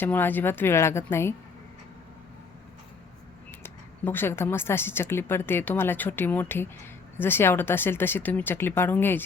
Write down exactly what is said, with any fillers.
त्यामुळे अजिबात वेळ लागत नाही. बघू शकता मस्त अशी चकली पडते. तुम्हाला छोटी मोठी जशी आवडत असेल तशी तुम्ही चकली पाडून घ्यायची.